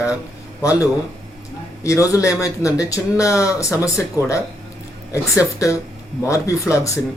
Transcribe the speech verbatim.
వాళ్ళు ఈ రోజుల్లో ఏమవుతుందంటే చిన్న సమస్యకు కూడా ఎక్సెప్ట్ మార్బిఫ్లాక్సిన్